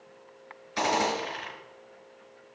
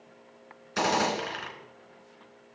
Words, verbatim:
(no speech)